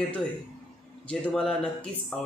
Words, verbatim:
येतोय जे तुम्हाला नक्कीच आवडेल।